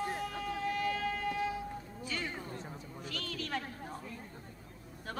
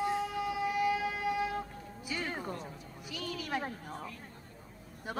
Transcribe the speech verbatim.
じゅうご新入り割の